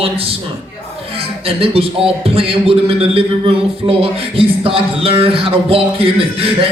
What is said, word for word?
one son. And they was all playing with him in the living room floor. He started to learn how to walk in it.